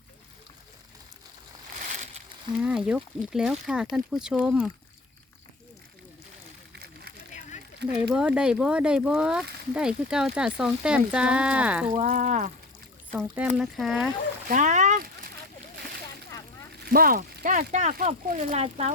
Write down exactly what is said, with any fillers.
อ่ายกอีกแล้วค่ะท่านผู้ชมได้บ่ได้บ่ได้บ่ได้คือเก่าจ้าสองแต้มจ้าตัวสองแต้มนะคะจ้าบ่จ้าจ้าขอบคุณหลายๆเจ้า